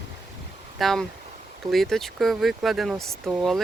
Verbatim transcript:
Там плиточкою викладено, столик.